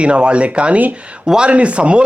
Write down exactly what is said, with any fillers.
వాళ్ళే కానీ వారిని సమూల